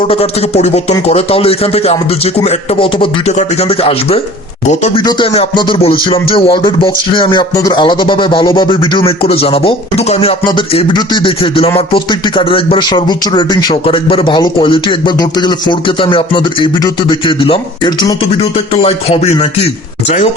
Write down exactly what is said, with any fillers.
Card থেকে পরিবর্তন করে তাহলে এখান থেকে আমাদের যে কোনো একটা অথবা দুইটা কার্ড এখান থেকে আসবে। গত ভিডিওতে আমি আপনাদের বলেছিলাম যে ওয়ালবেট বক্সটি নিয়ে আমি আপনাদের আলাদাভাবে ভালোভাবে ভিডিও মেক করে জানাবো, কিন্তু আমি আপনাদের এই ভিডিওতেই দেখিয়ে দিলাম। আর প্রত্যেকটি কার্ডের একবারে সর্বোচ্চ রেটিং সহকারে একবারে ভালো কোয়ালিটি, একবার ধরতে গেলে ফোর কে তে আমি আপনাদের এই ভিডিওতে দেখিয়ে দিলাম। এর জন্য তো ভিডিওতে একটা লাইক হবেই নাকি। যাই হোক,